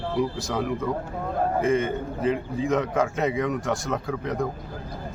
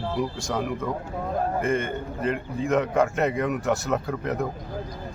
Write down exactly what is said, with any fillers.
ਉਹਨੂੰ ਕਿਸਾਨ ਨੂੰ ਦਿਓ, ਤੇ ਜਿਹਦਾ ਘਰ ਢਹਿ ਗਿਆ ਉਹਨੂੰ ਦਸ ਲੱਖ ਰੁਪਇਆ ਦਿਓ।